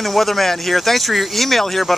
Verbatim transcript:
The Weatherman here. Thanks for your email here, but